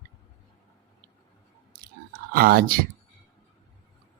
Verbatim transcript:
आज